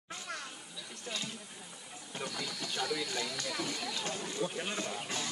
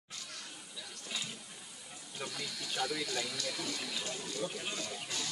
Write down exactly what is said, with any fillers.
चारों एक लाइन में